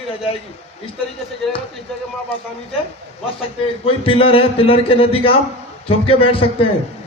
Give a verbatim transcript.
रह जाएगी। इस तरीके से गिरेगा तो इस जगह में आप आसानी से बच सकते हैं। कोई पिलर है, पिलर के नजदीक आप छुप के बैठ सकते हैं।